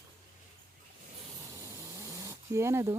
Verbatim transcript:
ಏನದು?